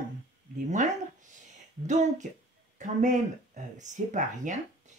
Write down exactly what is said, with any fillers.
des moindres. Donc, quand même, euh, c'est pas rien.